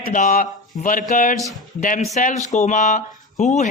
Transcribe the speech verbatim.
the workers themselves, comma, who